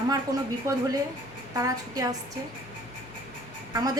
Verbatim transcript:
আমার কোনো বিপদ হলে তারা ছুটে আসছে। আমাদের